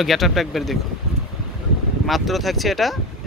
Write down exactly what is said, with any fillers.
গেটআপটা একবার দেখুন, মাত্র থাকছে এটা